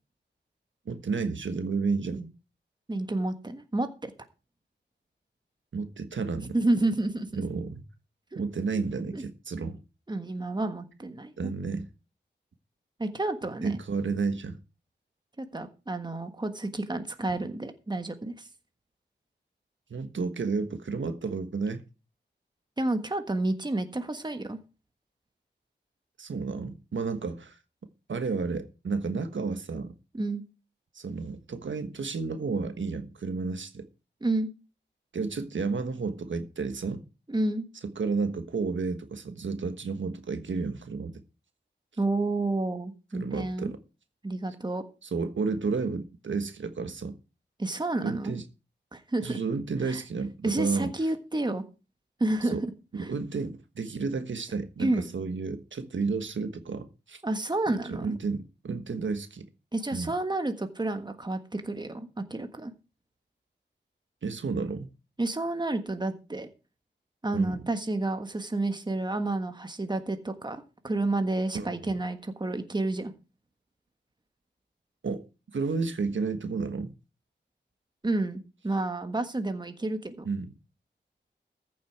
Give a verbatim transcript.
持ってないでしょ。でもいいじゃん。免許持ってない。持ってた。持ってたなんだ。持ってないんだね、結論。うん、今は持ってない。だね。京都はね、変われないじゃん。京都はあの交通機関使えるんで大丈夫です。本当けどやっぱ車あった方がよくない？でも京都道めっちゃ細いよ。そうなん？まあなんか、あれはあれ、なんか中はさ、うん。その都会、都心の方はいいやん、車なしで。うん。けどちょっと山の方とか行ったりさ、うん。そっからなんか神戸とかさ、ずっとあっちの方とか行けるやん、車で。おー、車あったら。ありがとう。そう、俺ドライブ大好きだからさ。え、そうなの？運転しそうそう、運転大好きなの。だえ、そかれら、先言ってよ。そう、運転できるだけしたい。なんかそういう、ちょっと移動するとか、あ、そうなそう運の？転、運転大好き。え、じゃあうそん。うなるとプランが変わってくるよ、あきらくん。え、そうなの？え、そうなるとだって、あうの、ん。私がおすすめしてる天橋立とか、車でうしか行けん。ないところ行けるじゃん。お、車でしか行けないとこなの？うん。まあ、バスでも行けるけど。うん。